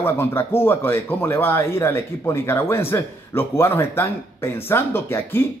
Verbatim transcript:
contra Cuba, cómo le va a ir al equipo nicaragüense. Los cubanos están pensando que aquí